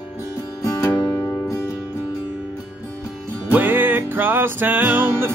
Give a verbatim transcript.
Way across town, the